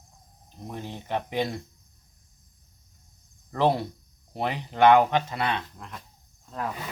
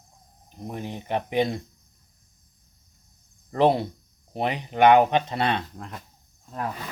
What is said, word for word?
มื้อนี้ก็เป็นลงหวยลาวพัฒนานะครับลาว